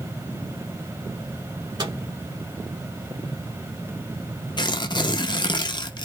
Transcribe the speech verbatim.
(no speech)